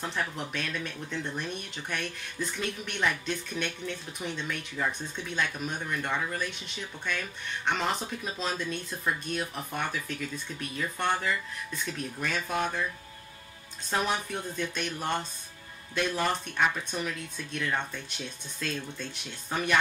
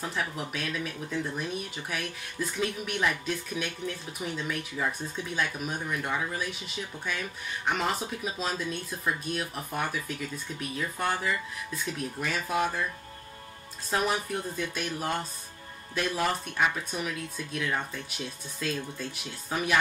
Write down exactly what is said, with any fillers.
some type of abandonment within the lineage, okay? This can even be like disconnectedness between the matriarchs. This could be like a mother and daughter relationship, okay? I'm also picking up on the need to forgive a father figure. This could be your father. This could be a grandfather. Someone feels as if they lost, they lost the opportunity to get it off their chest, to say it with their chest. Some of y'all